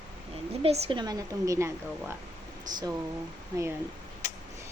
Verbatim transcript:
Ayan, the best ko naman na itong ginagawa. So, ngayon,